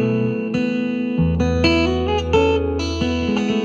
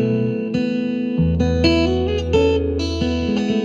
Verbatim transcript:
(no speech)